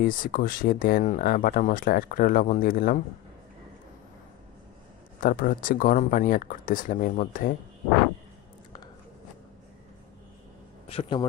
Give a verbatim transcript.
কষিয়ে দেন বাটা মশলা অ্যাড করে লবণ দিয়ে দিলাম। তারপর হচ্ছে গরম পানি অ্যাড করতেছিলাম এর মধ্যে। শুকনো